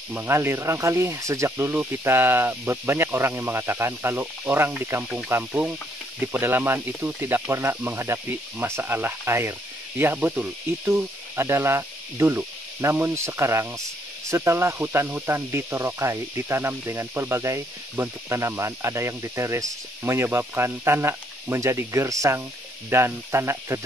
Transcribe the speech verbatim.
mengalir. Barangkali sejak dulu kita banyak orang yang mengatakan kalau orang di kampung-kampung di pedalaman itu tidak pernah menghadapi masalah air. Ya betul, itu adalah dulu. Namun sekarang setelah hutan-hutan ditorokai, ditanam dengan pelbagai bentuk tanaman, ada yang diteres menyebabkan tanah menjadi gersang dan tanah terdesak.